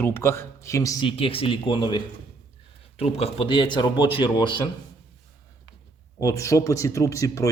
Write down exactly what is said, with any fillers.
трубках, хімстійких, силіконових трубках подається робочий розчин. От, що по цій трубці